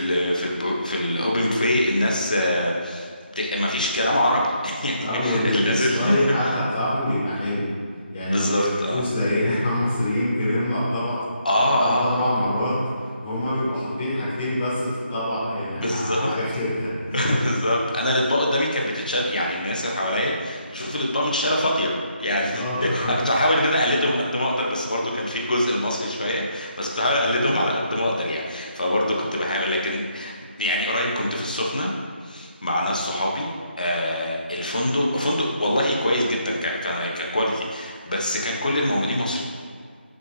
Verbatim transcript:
ال في ال في الاوبن بوفيه الناس ما فيش كلام عربي الناس الصغير حتى بتاعه بيبقى حلو يعني بالظبط اه مش زينا مصريين كلمنا الطبق اه اربع مرات وهم بيبقوا حاطين حاجتين بس في الطبق يعني بالظبط بالظبط انا الاطباق قدامي كانت بتتشال يعني الناس اللي حواليا شوف الاطباق متشاله فاضيه يعني انا كنت بحاول ان انا اقلدهم قد ما اقدر بس برضه كان في الجزء المصري شويه بس كنت بحاول اقلدهم على قد ما اقدر يعني فبرضه كنت بحاول لكن يعني قريب كنت في السخنه مع ناس صحابي آه الفندق فندق والله كويس جدا ككواليتي بس كان كل الموجودين مصريين